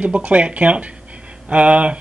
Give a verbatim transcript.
the booklet count. Uh,